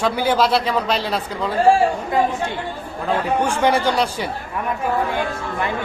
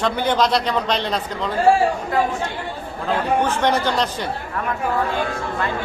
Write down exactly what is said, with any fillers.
সব মিলিয়ে বাজার কেমন পাইলেন আজকে বলেন? মোটামুটি মোটামুটি পুষ ব্যানের জন্য আসছেন? আমার তো